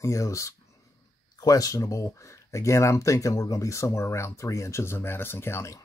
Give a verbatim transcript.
you know, is questionable. Again, I'm thinking we're going to be somewhere around three inches in Madison County.